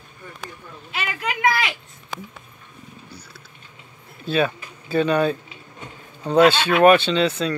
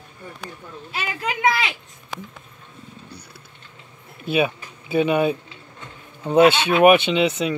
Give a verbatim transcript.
And a good night. Yeah, good night. Unless you're watching this and